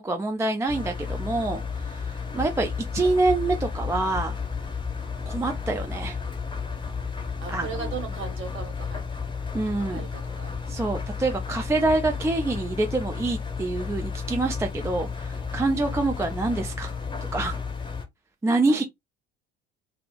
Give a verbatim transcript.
は問題ないんだけども、まあ、やっぱりいちねんめとかは困ったよね。あ、それがどの感情がうん、そう例えばカフェ代が経費に入れてもいいっていう風に聞きましたけど、勘定科目は何ですかとか何費